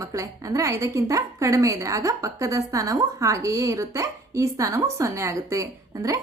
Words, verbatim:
ಮಕ್ಕಳೇ, ಅಂದ್ರೆ ಐದಕ್ಕಿಂತ ಕಡಿಮೆ ಇದೆ ಆಗ ಪಕ್ಕದ ಸ್ಥಾನವು ಹಾಗೆಯೇ ಇರುತ್ತೆ, ಈ ಸ್ಥಾನವು ಸೊನ್ನೆ ಆಗುತ್ತೆ. ಅಂದ್ರೆ